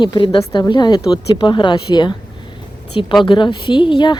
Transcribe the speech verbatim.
предоставляет вот типография. Типография